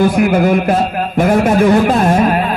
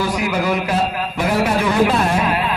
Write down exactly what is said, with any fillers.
उसी बगल का बगल का जो होता है